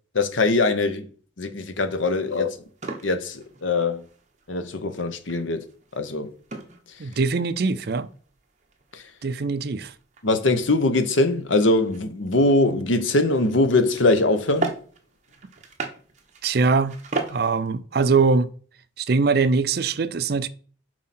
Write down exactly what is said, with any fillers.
dass K I eine signifikante Rolle jetzt, jetzt äh, in der Zukunft von uns spielen wird. Also definitiv, ja. Definitiv. Was denkst du, wo geht's hin? Also wo geht's hin und wo wird es vielleicht aufhören? Tja, ähm, also ich denke mal, der nächste Schritt ist natürlich